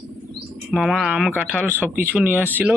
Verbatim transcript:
মামা আম কাঁঠাল সব কিছু নিয়ে এসেছিলো।